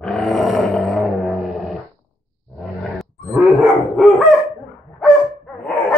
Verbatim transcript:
(no speech)